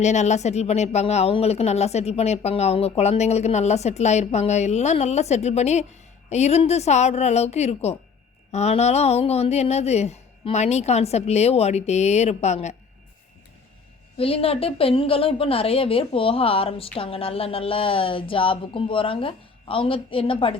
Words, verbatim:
நல்லா செட்டில் பண்ணியிருப்பாங்க, அவங்களுக்கு நல்லா செட்டில் பண்ணியிருப்பாங்க, அவங்க குழந்தைங்களுக்கு நல்லா செட்டில் ஆகிருப்பாங்க, எல்லாம் நல்லா செட்டில் பண்ணி இருந்து சாப்பிட்ற அளவுக்கு இருக்கும். ஆனாலும் அவங்க வந்து என்னது மணி கான்செப்ட்லேயே ஓடிட்டே இருப்பாங்க. வெளிநாட்டு பெண்களும் இப்போ நிறைய பேர் போக ஆரம்பிச்சிட்டாங்க. நல்ல நல்ல ஜாபுக்கும் போகிறாங்க. அவங்க என்ன படி